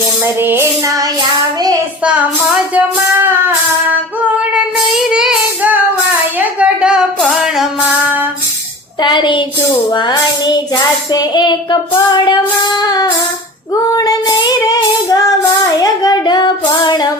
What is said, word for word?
કેમ રે ના આવે સમજમાં ગુણ નહીં રે ગવાય ગડપણમાં તારી જુવાની જાશે એક પળમાં ગુણ નહીં રે ગવાય ગડપણમાં